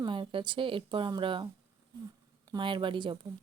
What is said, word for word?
মায়ের কাছে। এরপর আমরা মায়ের বাড়ি যাব।